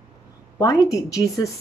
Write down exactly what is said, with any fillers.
Why did Jesus